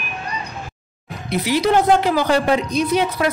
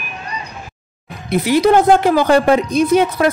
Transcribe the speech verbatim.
इसी तरह के मौके पर इजी एक्सप्रेस